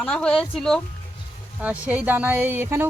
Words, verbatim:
দানা হয়েছিল, সেই দানা এই এখানেও